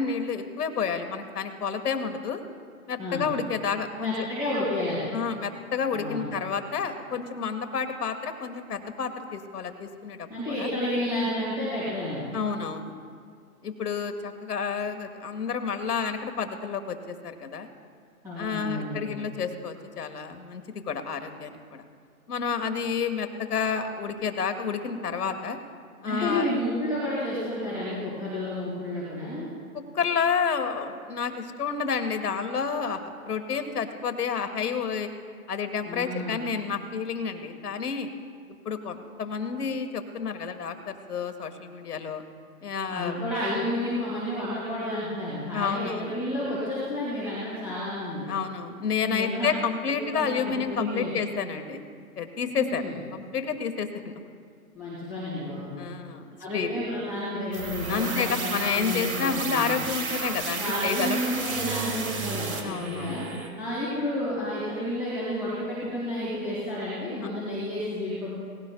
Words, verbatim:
నీళ్ళు ఎక్కువే పోయాలి. మనకి దానికి కొలతేముండదు. ఆ! మెత్తగా ఉడికేదాకా కొంచెం మెత్తగా ఉడికేయాలి. ఆ! మెత్తగా ఉడికిన తర్వాత కొంచెం మందపాటి పాత్ర, కొంచెం పెద్ద పాత్ర తీసుకోవాలి అది తీసుకునేటప్పుడు అంటే కూడా. ఎక్కడ వేయాలంటే పెట్టాలి. అవునవును. ఇప్పుడు చక్కగా అందరూ మళ్ళా వెనకటి పద్ధతుల్లోకొచ్చేసారు కదా! ఆహ్, అవునవును. ఇత్తడి గిన్నెలో చేసుకోవచ్చు. చాలా మంచిది కూడా ఆరోగ్యానికి కూడా. మనం అది మెత్తగా ఉడికేదాకా ఉడికిన తర్వాత అంటే ఆహ్, మీరు ఇంట్లో కూడా చేసుకుంటారా అండి కుక్కర్‌లో, ఇంట్లో కూడా? కుక్కర్‌లో నాకిష్టం ఉండదండి. దానిలో ప్రోటీన్ చచ్చిపోతాయి. ఆ హై అది ఆ! టెంపరేచర్ కానీ నేను నా ఫీలింగ్ అండి. కానీ ఇప్పుడు కొంతమంది చెప్తున్నారు కదా! డాక్టర్స్ సోషల్ మీడియాలో అది ఆహ్, కూడా అల్యూమినియం అవన్నీ వాడకూడదంటున్నారు. అలాగే అవునవును. ఇళ్లలోకొచ్చేస్తున్నాయి మీరన్నట్టు చాలా మంది. అవునవును. నేనైతే మీకేమన్నా కంప్లీట్‌గా అల్యూమినియం కంప్లీట్ చేశానండి. ఆహ్, తీసేసాను. హుహు. కంప్లీట్‌గా తీసేసాను. మంచి పనండి బాబు. ఆ! స్టీల్. ఆరోగ్యమే ప్రధానం కదండీ! అంతేగా మనం ఏం చేసినా ముందు ఆరోగ్యం ఉంటేనే కదా అన్నీ చేయగలం. ఆరోగ్యకరమైన అవును. మెయిన్‌గా. ఆ! ఇప్పుడు ఆ ఇత్తడిగిన్నె గాని ఉడకబెట్టుకున్న ఇది వేస్తారా అండి? అ ముందు నెయ్యేసి జీడిపప్పు